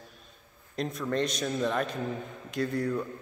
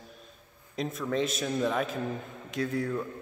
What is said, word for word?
information that I can give you